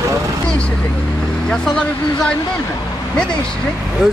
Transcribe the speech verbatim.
Değişecek. Yasalar hepimiz aynı değil mi? Ne değişecek?